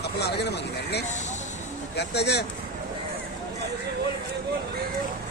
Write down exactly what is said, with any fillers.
අපල අරගෙන මං ඉන්නේ. ගත්තද?